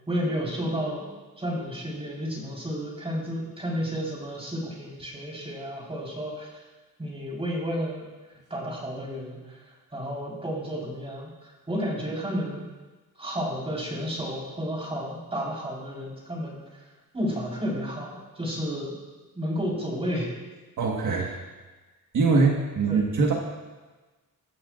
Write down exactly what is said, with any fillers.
我也没有受到专门的训练，你只能是看这看那些什么视频学一学啊，或者说你问一问打得好的人，然后动作怎么样。我感觉他们好的选手或者好打得好的人，他们步伐特别好，就是能够走位。OK，因为你对。觉得